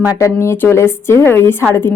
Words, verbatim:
mutton নিয়ে চলে এসছে ওই সাড়ে তিন